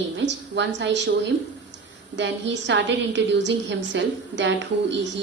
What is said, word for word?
image. Once I show him, then he started introducing himself, that who he